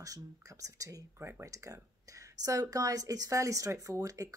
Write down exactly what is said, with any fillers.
and cups of tea, great way to go. So guys, it's fairly straightforward. It